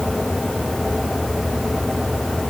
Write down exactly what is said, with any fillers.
(no speech)